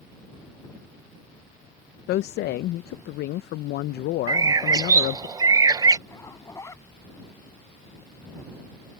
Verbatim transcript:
So saying, he took the ring from one drawer and from another a